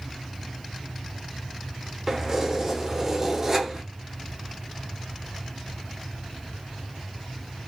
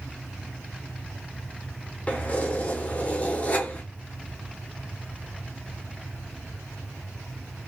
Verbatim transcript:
(no speech)